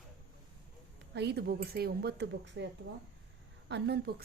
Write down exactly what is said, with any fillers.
ಐದು ಬೊಗಸೆ, ಒಂಬತ್ತು ಬೊಗಸೆ ಅಥವಾ ಹನ್ನೊಂದು ಬೊಗಸೆ